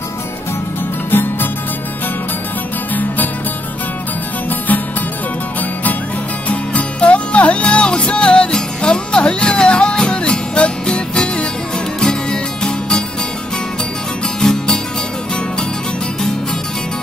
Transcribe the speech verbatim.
الله يا وسالي الله يا عمري أدي في قلبي